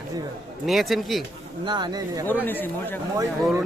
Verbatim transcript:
নিয়েছেন কি? না, গরু নিয়েছি।